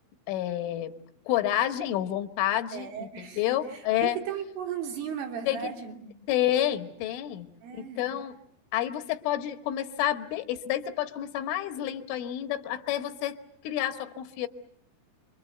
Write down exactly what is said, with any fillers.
é, coragem ou vontade, É. entendeu? Tem que É, ter um empurrãozinho, na tem que, verdade, né? tem, tem. Então, aí você pode começar, bem- esse daí você pode começar mais lento ainda, até você criar sua confiança